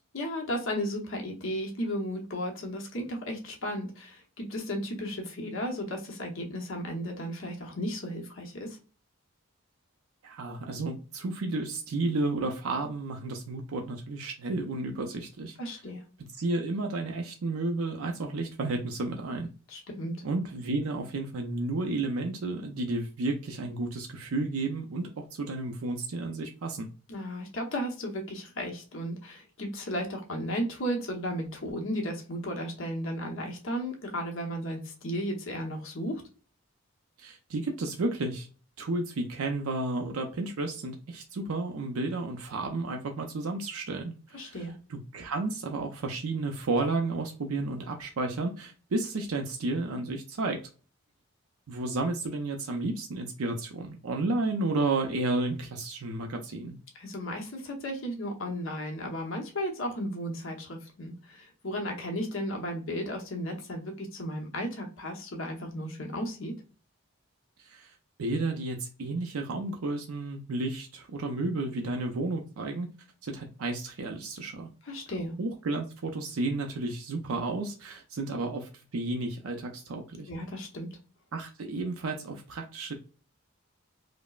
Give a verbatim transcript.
Ja, das ist eine super Idee. Ich liebe Moodboards und das klingt auch echt spannend. Gibt es denn typische Fehler, sodass das Ergebnis am Ende dann vielleicht auch nicht so hilfreich ist? Ja, also zu viele Stile oder Farben machen das Moodboard natürlich schnell unübersichtlich. Verstehe. Beziehe immer deine echten Möbel als auch Lichtverhältnisse mit ein. Stimmt. Und wähle auf jeden Fall nur Elemente, die dir wirklich ein gutes Gefühl geben und auch zu deinem Wohnstil an sich passen. Ah, ich glaube, da hast du wirklich recht. Und gibt es vielleicht auch Online-Tools oder Methoden, die das Moodboard erstellen dann erleichtern, gerade wenn man seinen Stil jetzt eher noch sucht? Die gibt es wirklich. Tools wie Canva oder Pinterest sind echt super, um Bilder und Farben einfach mal zusammenzustellen. Verstehe. Du kannst aber auch verschiedene Vorlagen ausprobieren und abspeichern, bis sich dein Stil an sich zeigt. Wo sammelst du denn jetzt am liebsten Inspiration? Online oder eher in klassischen Magazinen? Also meistens tatsächlich nur online, aber manchmal jetzt auch in Wohnzeitschriften. Woran erkenne ich denn, ob ein Bild aus dem Netz dann wirklich zu meinem Alltag passt oder einfach nur schön aussieht? Bilder, die jetzt ähnliche Raumgrößen, Licht oder Möbel wie deine Wohnung zeigen, sind halt meist realistischer. Verstehe. Hochglanzfotos sehen natürlich super aus, sind aber oft wenig alltagstauglich. Ja, das stimmt. Achte ebenfalls auf praktische